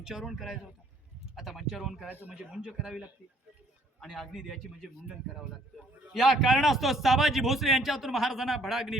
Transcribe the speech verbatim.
मंचारोहण करायचं होतं. आता मंचारोहण करायचं म्हणजे मुंज करावी लागते आणि अग्नी द्यायची म्हणजे मुंडन करावं लागतं. या कारणास्तव साबाजी भोसले यांच्यातून महाराजांना भडाग्नी